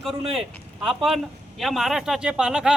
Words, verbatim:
करू नये. आपण या महाराष्ट्राचे पालक आहात.